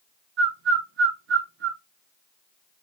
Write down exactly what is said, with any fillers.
(no speech)